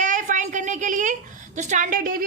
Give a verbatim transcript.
Find करने के लिए। तो स्टैंडर्ड डेविएशन